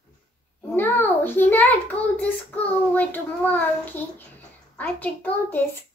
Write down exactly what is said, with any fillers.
No, he not go to school with the monkey. I have to go to school.